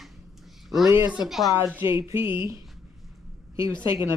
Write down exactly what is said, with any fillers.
Liz surprised J P. He was taking a